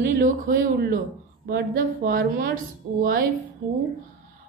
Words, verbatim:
লোক হয়ে উঠল। But the farmer's wife, who